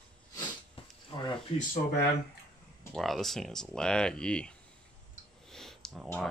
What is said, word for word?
Oh, I got to pee so bad. Wow, this thing is laggy. I don't know why.